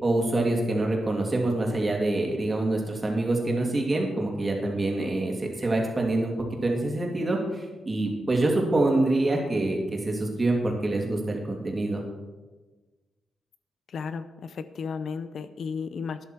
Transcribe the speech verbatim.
o usuarios que no reconocemos más allá de, digamos, nuestros amigos que nos siguen, como que ya también, eh, se se va expandiendo un poquito en ese sentido, y pues yo supondría que que se suscriben porque les gusta el contenido. Claro, efectivamente. Y imagi